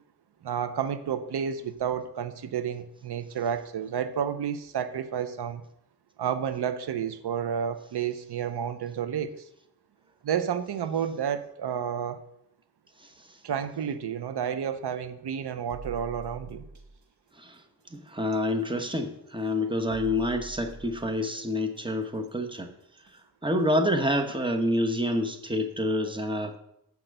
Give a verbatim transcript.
uh, commit to a place without considering nature access. I'd probably sacrifice some urban luxuries for a place near mountains or lakes. There's something about that uh, tranquility, you know, the idea of having green and water all around you. Uh, interesting, uh, because I might sacrifice nature for culture. I would rather have uh, museums, theaters, and a